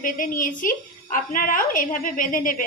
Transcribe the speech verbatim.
বেঁধে নিয়েছি, আপনারাও এইভাবে বেঁধে নেবেন।